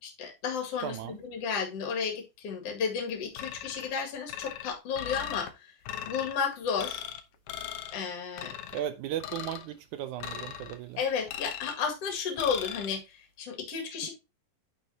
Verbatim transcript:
İşte daha sonrasında Tamam. günü geldiğinde oraya gittiğinde dediğim gibi iki üç kişi giderseniz çok tatlı oluyor ama bulmak zor. Ee, Evet, bilet bulmak güç biraz anladığım kadarıyla. evet ya aslında şu da olur hani şimdi iki üç kişi